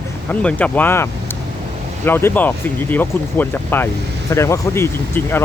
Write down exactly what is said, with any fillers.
ท่านเหมือนกับว่าเราได้บอกสิ่งดีๆว่าคุณควรจะไปแสดงว่าเขาดีจริงๆอร่อย